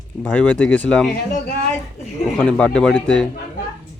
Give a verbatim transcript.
ভাই বাড়িতে গেছিলাম, ওখানে বার্থডে বাড়িতে